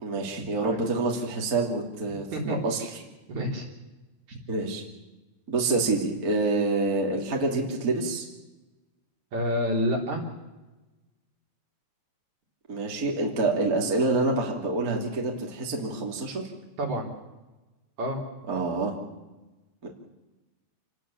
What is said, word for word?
ماشي، يا رب تغلط في الحساب وتتنقص لي. ماشي. ماشي. بص يا سيدي، أه الحاجة دي بتتلبس؟ آه لا. ماشي. انت الأسئلة اللي انا بح- بقولها دي كده بتتحسب من خمستاشر؟ طبعا. اه. اه.